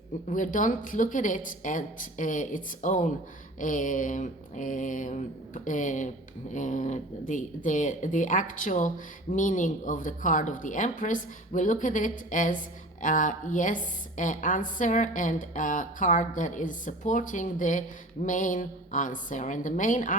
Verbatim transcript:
we don't look at it at uh, its own. Uh, uh, uh, uh, the the the actual meaning of the card of the Empress. We look at it as uh, yes uh, answer and a card that is supporting the main answer, and the main